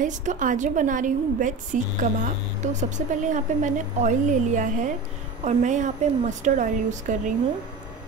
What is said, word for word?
तो आज मैं बना रही हूँ वेज सीख कबाब। तो सबसे पहले यहाँ पे मैंने ऑयल ले लिया है और मैं यहाँ पे मस्टर्ड ऑयल यूज़ कर रही हूँ।